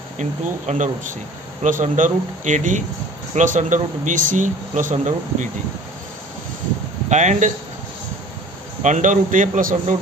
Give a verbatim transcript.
into under root C plus under root A D plus under root B C plus under root B D and under root A plus under